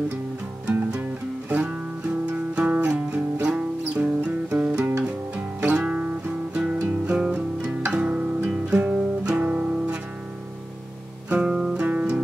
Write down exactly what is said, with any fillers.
(no speech)